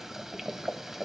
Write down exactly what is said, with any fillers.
(no speech)